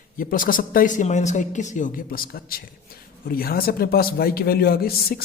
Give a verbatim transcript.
ये प्लस का सत्ताईस, ये माइनस का इक्कीस, ये हो गया प्लस का छः। और यहाँ से अपने पास y की वैल्यू आ गई सिक्स